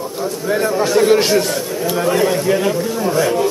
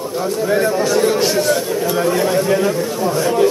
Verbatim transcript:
Böyle başta görüşürüz. Hemen yemek yiyelim.